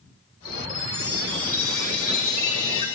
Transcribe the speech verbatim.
(no speech)